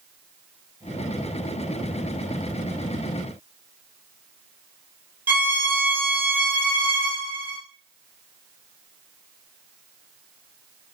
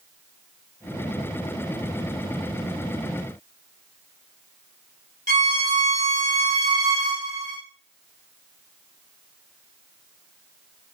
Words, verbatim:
(no speech)